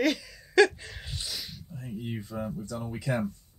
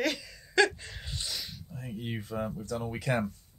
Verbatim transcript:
I think you've um, we've done all we can.